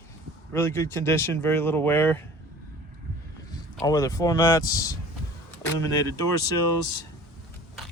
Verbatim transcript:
Really good condition, very little wear. All weather floor mats, illuminated door sills,